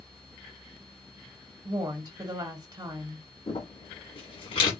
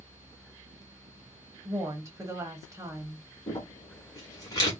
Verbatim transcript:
Warned for the last time.